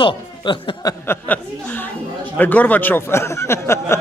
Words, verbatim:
Gorbatschow.